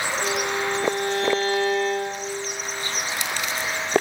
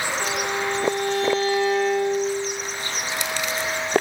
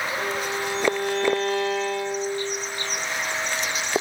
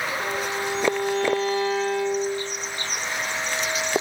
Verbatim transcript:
(no speech)